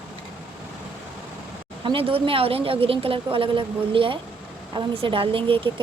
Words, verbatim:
हमने दूध में ऑरेंज और ग्रीन कलर को अलग अलग घोल लिया है। अब हम इसे डाल देंगे एक एक